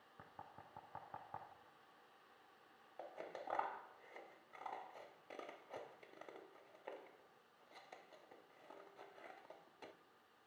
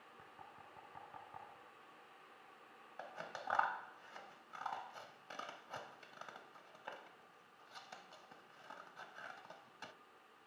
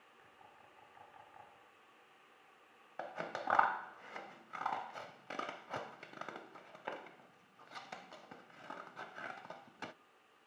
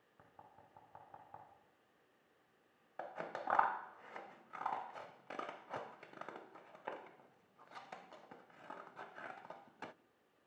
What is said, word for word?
(no speech)